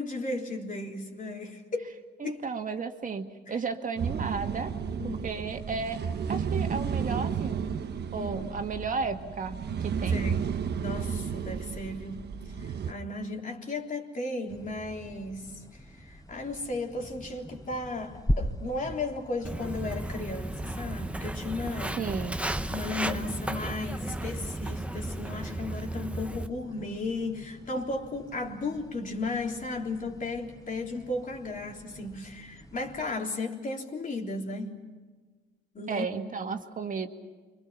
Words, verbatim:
Divertido ver isso, velho. Então, mas assim, eu já tô animada, porque é, acho que é o melhor, assim, ou a melhor época que tem. Sei. Nossa, deve ser, viu? Ah, imagina. Aqui até tem, mas. Ai, não sei, eu tô sentindo que tá. Não é a mesma coisa de quando eu era criança, sabe? Eu tinha Sim. uma lembrança mais específica, assim. Eu acho que agora tá um pouco gourmet, tá um pouco adulto demais, sabe? Então perde, perde um pouco a graça, assim. Mas, claro, sempre tem as comidas, né? Não. É, então, as comidas.